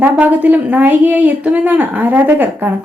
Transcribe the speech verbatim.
രണ്ടാം ഭാഗത്തിലും നായികയായി എത്തുമെന്നാണ് ആരാധകർ കണക്ക്